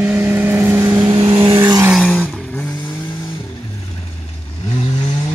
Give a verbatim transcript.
(no speech)